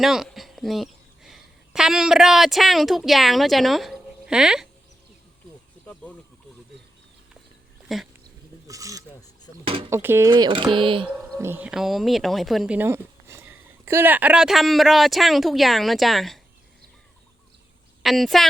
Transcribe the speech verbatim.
น้องนี่ทำรอช่างทุกอย่างเนาะจ้ะเนาะฮะโอเคโอเคนี่เอามีดออกให้เพิ่นพี่น้องคือเราทำรอช่างทุกอย่างเนาะจ้ะอันสร้าง